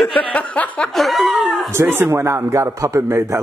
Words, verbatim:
Jason went out and got a puppet made that